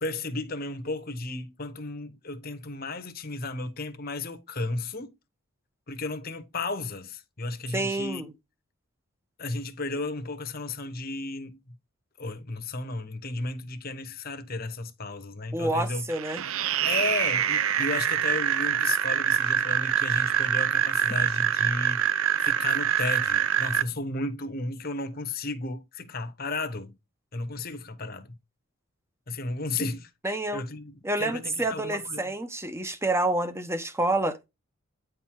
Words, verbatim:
percebi também um pouco de quanto eu tento mais otimizar meu tempo, mais eu canso, porque eu não tenho pausas. Eu acho que a gente, Sim, a gente perdeu um pouco essa noção de, ou, noção não, entendimento de que é necessário ter essas pausas, né? Então, o às vezes eu, ócio, né? é, e eu acho que até eu vi um psicólogo esse dia falando que a gente perdeu a capacidade de ficar no tédio. Nossa, eu sou muito um que eu não consigo ficar parado. Eu não consigo ficar parado. Assim, eu não consigo. Nem eu. Eu tenho- Eu lembro sempre de tem que ser ter alguma coisa. adolescente e esperar o ônibus da escola